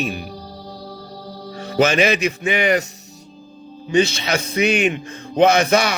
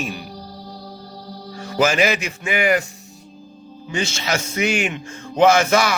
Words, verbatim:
وانادي في ناس مش حاسين وازعق